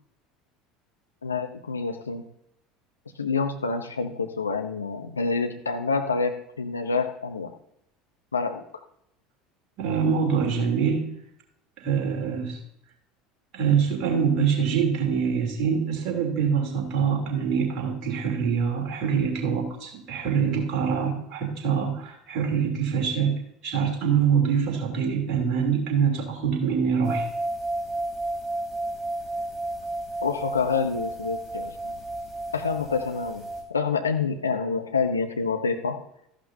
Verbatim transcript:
أنا في كوميونيكاسيون. Estudiamos para الشهادة سواء كذلك أعمال طريق في النجاح أم لا. ما رأيك؟ آه، موضوع جميل. آه، آه، سؤال مباشر جدا يا ياسين. السبب ببساطة أنني أردت الحرية، حرية الوقت، حرية القرار، حتى حرية الفشل. شعرت أن الوظيفة تعطيني أمان لأنها تأخذ مني روحي. روحك غالية يا صديقي، أفهمك تماما. رغم أني أعمل حاليا في وظيفة